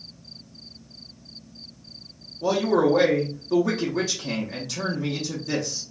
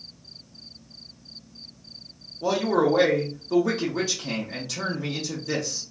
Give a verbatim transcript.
While you were away, the wicked witch came and turned me into this.